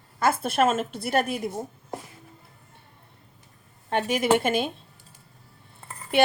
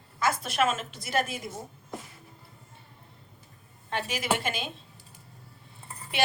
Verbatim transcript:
আস্ত সামান্য একটু জিরা দিয়ে দিব আর দিয়ে দেবো এখানে